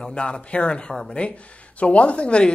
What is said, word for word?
non-apparent harmony. So one thing that he